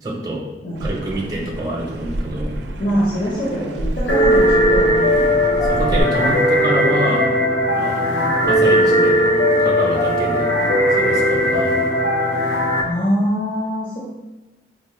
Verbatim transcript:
ちょっと軽く見てとかはあると思うんだけど、まあそれはそうだよ。行ったからホテル泊まってからは、まあ、朝一で香川だけで過ごすとか。ああ、そっ